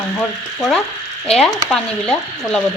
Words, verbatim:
মাংসৰ পৰা এয়া পানীবিলাক ওলাব